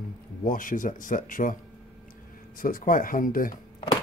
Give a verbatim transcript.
washers, et cetera. So it's quite handy.